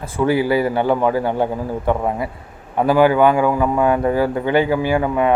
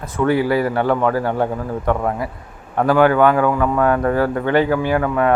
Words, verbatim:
சுழி இல்லை, இது நல்ல மாடு நல்ல கண்ணுன்னு வித்துடுறாங்க. அந்த மாதிரி வாங்குறவங்க நம்ம அந்த இந்த விலை கம்மியாக நம்ம